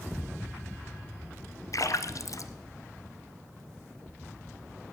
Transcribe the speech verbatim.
(no speech)